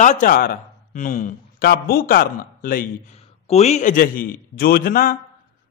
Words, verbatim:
ਭ੍ਰਿਸ਼ਟਾਚਾਰ ਨੂੰ ਕਾਬੂ ਕਰਨ ਲਈ ਕੋਈ ਅਜਿਹੀ ਯੋਜਨਾ